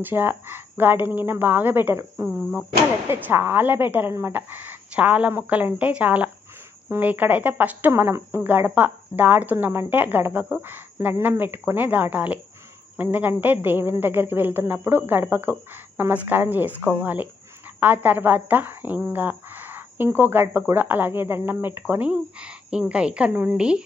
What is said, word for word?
మంచిగా గార్డెనింగ్ బాగా బెటర్. మొక్కలు అయితే చాలా బెటర్ అనమాట. చాలా మొక్కలు అంటే చాలా. ఇక్కడైతే ఫస్ట్ మనం గడప దాటుతున్నామంటే గడపకు దండం పెట్టుకునే దాటాలి. ఎందుకంటే దేవుని దగ్గరికి వెళ్తున్నప్పుడు గడపకు నమస్కారం చేసుకోవాలి. ఆ తర్వాత ఇంకా ఇంకో గడప కూడా అలాగే దండం పెట్టుకొని ఇంకా ఇక్కడ నుండి